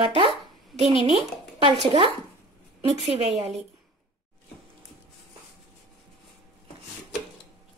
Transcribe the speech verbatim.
తర్వాత దీనిని పల్చగా మిక్సీ వేయాలి.